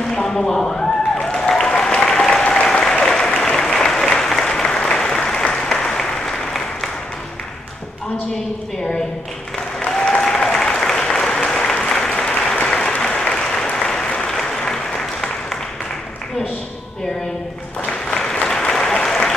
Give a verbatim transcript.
John Malala. Ajay Ferry. Bush Ferry.